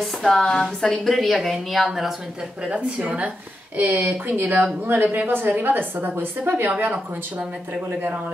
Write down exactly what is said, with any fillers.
questa, questa libreria che è Niall nella sua interpretazione. Mm-hmm. E quindi la, una delle prime cose che è arrivata è stata questa, e poi piano piano ho cominciato a mettere quelle che erano le